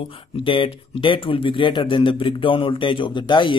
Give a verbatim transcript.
that that will be greater than the breakdown voltage of the die